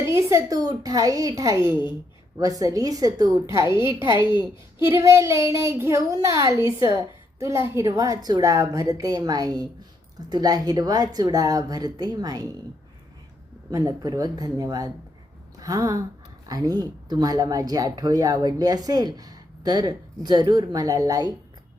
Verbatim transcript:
वसलीस तू ठाई ठाई, वसलीस तू ठाई ठाई, हिरवे लेणे घेऊन आलीस, तुला हिरवा चुडा भरते माई, तुला हिरवा चुडा भरते माई. मनपूर्वक धन्यवाद. हां, आणि तुम्हाला माझी आठवणी आवडली असेल तर जरूर मला लाईक